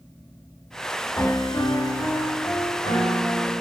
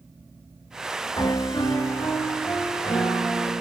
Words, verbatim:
(no speech)